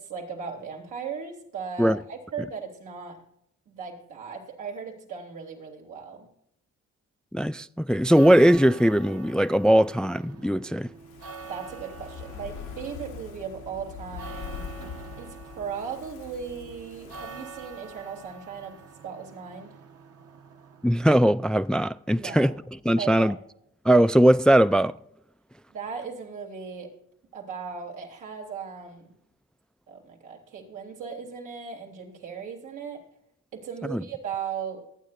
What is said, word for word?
like about vampires, but Right. I've heard that it's not like that. I, th- I heard it's done really, really well. Nice. Okay. So what is your favorite movie, like of all time, you would say? That's a good question. My favorite movie of all time is probably. Have you seen Eternal Sunshine of the Spotless Mind? No, I have not. No. Eternal Sunshine of. Okay. Oh, so what's that about? That is a movie about. It has um. Oh my God, Kate Winslet is in it and Jim Carrey's in it. It's a I movie don't. about